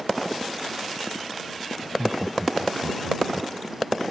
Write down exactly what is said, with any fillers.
(no speech)